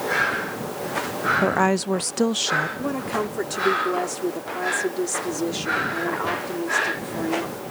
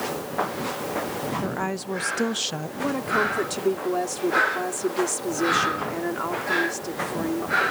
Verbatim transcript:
Her eyes were still shut. What a comfort to be blessed with a placid disposition and an optimistic frame.